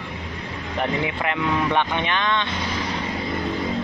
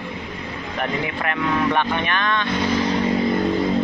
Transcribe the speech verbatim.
Dan ini frame belakangnya